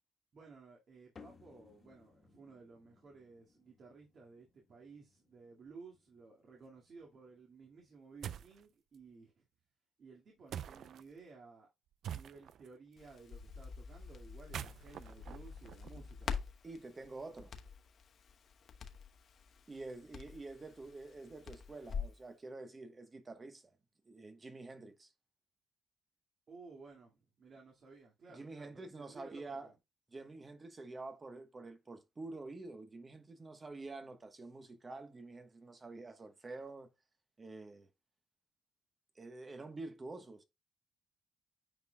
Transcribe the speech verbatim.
Bueno, eh, Papo, bueno, fue uno de los mejores guitarristas de este país de blues, lo- reconocido por el mismísimo B B. King y, y el tipo no tenía ni idea a nivel teoría de lo que estaba tocando, igual era genio del blues y de la música. Y te tengo otro. Y es, y, y es, de tu, es de tu escuela, o sea, quiero decir, es guitarrista, eh, Jimi Hendrix. Uh, bueno, mirá, no sabía. Claro, Jimi claro, Hendrix no sabía, Jimi Hendrix se guiaba por el, por el por puro oído. Jimi Hendrix no sabía notación musical, Jimi Hendrix no sabía solfeo, eh, era un virtuoso.